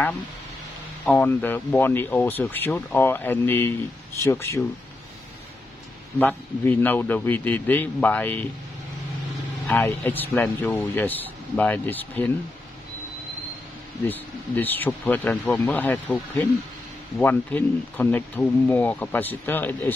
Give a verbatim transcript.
on the Borneo circuit or any circuit, but we know the V D D by I explain you yes by this pin. This this super transformer has two pin. One pin connect to more capacitor. It is